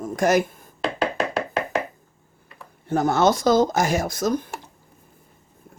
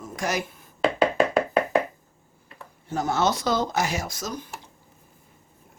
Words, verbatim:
Okay. And I'm also, I have some